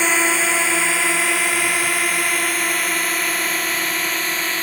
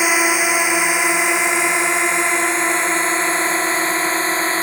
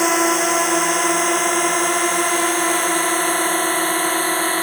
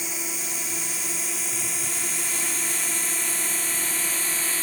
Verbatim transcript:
(no speech)